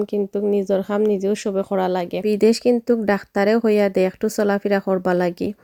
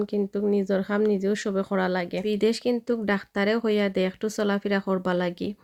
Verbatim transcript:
কিন্তু নিজের কাম নিজেও সবে করা লাগে। বিদেশ কিন্তু ডাক্তারেও হইয়া দেয় একটু চলাফেরা করবা লাগি।